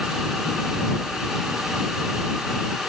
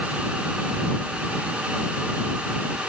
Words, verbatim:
(no speech)